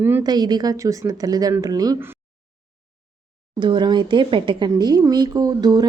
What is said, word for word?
ఇంత ఇదిగా చూసిన తల్లిదండ్రుల్ని దూరం అయితే పెట్టకండి. మీకు దూరం